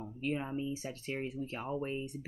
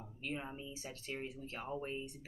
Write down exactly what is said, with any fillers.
You know what I mean? Sagittarius, we can always